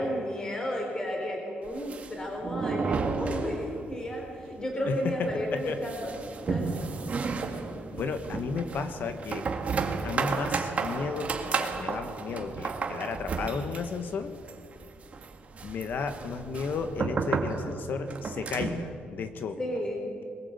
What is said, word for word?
Miedo, y quedaría como un trauma de que yo creo que me estaría explicando. Bueno, a mí me pasa que a mí más miedo, me da más miedo que quedar atrapado en un ascensor, me da más miedo el hecho de que el ascensor se caiga. De hecho, sí.